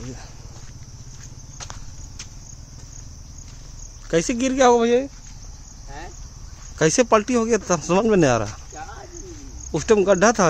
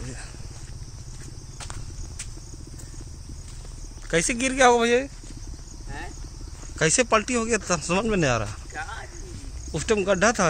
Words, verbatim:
कैसे गिर गया होगा भैया? कैसे पलटी हो गया समझ में नहीं आ रहा। उस टाइम गड्ढा था।